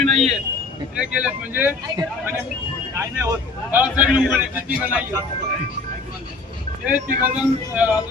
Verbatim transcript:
नाहीये ते केलेत म्हणजे काय नाही होत. बाळासाहेब निंबोडे किती नाहीये ते तिघजण